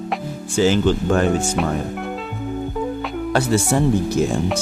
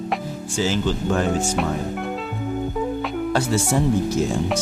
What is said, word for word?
saying goodbye with smile. As the sun begins